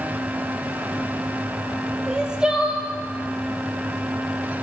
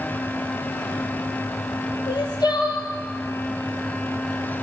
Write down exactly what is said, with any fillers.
(no speech)